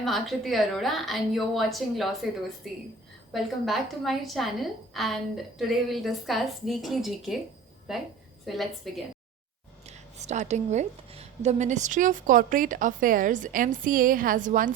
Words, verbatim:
I'm Akriti Arora and you're watching Law Se Dosti. Welcome back to my channel and today we'll discuss weekly G K, right? So let's begin. Starting with, the Ministry of Corporate Affairs M C A has one